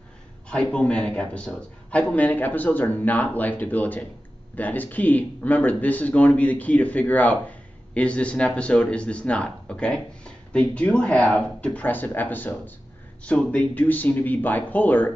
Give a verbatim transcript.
Hypomanic episodes. Hypomanic episodes are not life debilitating. That is key. Remember, this is going to be the key to figure out, is this an episode, is this not, okay? They do have depressive episodes. So they do seem to be bipolar